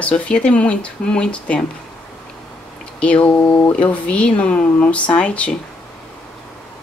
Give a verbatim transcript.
A Sofia tem muito, muito tempo. Eu, eu vi num, num site